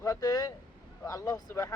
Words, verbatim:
হতে আল্লাহ সুবহানাহু